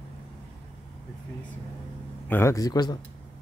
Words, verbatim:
Difícil. Ah, così questo?